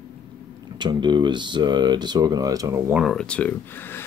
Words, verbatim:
Chengdu is uh, disorganized on a one or a two.